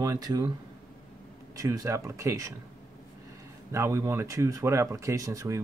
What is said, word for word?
Going to choose application. Now we want to choose what applications we